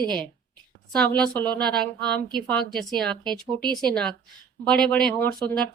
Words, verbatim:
है। सांवला सलोना रंग, आम की फांक जैसी आंखें, छोटी सी नाक, बड़े बड़े होंठ, सुंदर